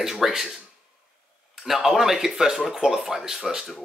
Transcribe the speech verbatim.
is racism. Now, I want to make it first, I want to qualify this first of all.